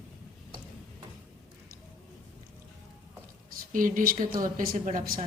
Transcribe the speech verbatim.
sweet dish के तौर पे इसे बड़ा पसंद